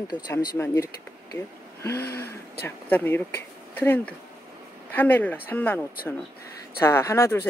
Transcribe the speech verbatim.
잠시만 이렇게 볼게요. 자, 그 다음에 이렇게 트렌드 파멜라 삼만 오천 원. 자, 하나 둘 셋